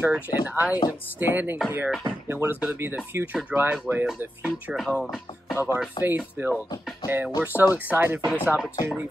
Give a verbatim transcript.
Church, and I am standing here in what is going to be the future driveway of the future home of our faith build. And we're so excited for this opportunity